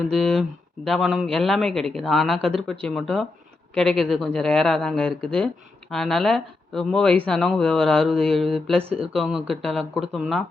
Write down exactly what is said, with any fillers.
வந்து தவனம் எல்லாமே கிடைக்கிது. ஆனால் கதிர்பச்சை மட்டும் கிடைக்கிறது கொஞ்சம் ரேராக தாங்க இருக்குது. அதனால் ரொம்ப வயசானவங்க ஒரு அறுபது எழுபது ப்ளஸ் இருக்கவங்க கிட்டலாம் கொடுத்தோம்னா